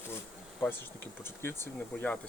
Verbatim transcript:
пасічники-початківці не боятися